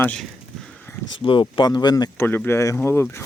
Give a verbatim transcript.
Особливо пан Винник полюбляє голубів.